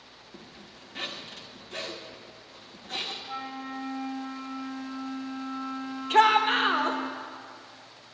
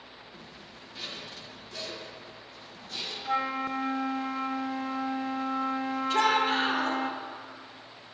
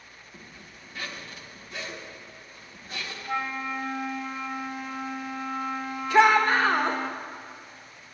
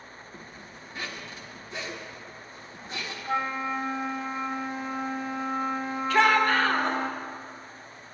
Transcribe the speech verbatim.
Come on!